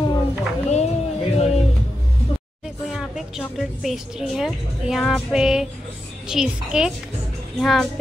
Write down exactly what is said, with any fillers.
ये देखो यहाँ पे एक चॉकलेट पेस्ट्री है, यहाँ पे चीज़ केक, यहाँ पे